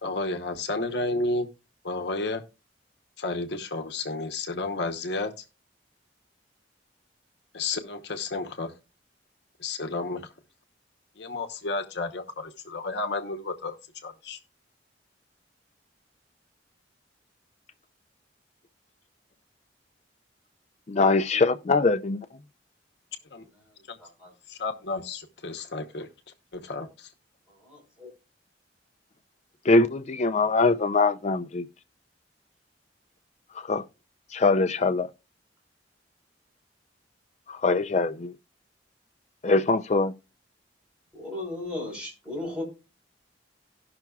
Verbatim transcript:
آقای حسن رحیمی و آقای فرید شاه حسینی. استلام وضعیت. استلام کسی نمیخواد. استلام میخواد. یه مافیا از جریان خارج شد. آقای احمد نوری با تعارف چالش. نایس شات نداریم. چرا شب نایس شات اسنایپر بود. بفرمایید. بگو دیگه ما عرض مغزم رید. خب چالش حالا خواهی کردی ارفان صحبت. برو داداش برو. خب